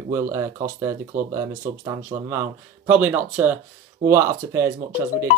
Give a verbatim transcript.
will uh, cost uh, the club um, a substantial amount. Probably not to, we won't have to pay as much as we did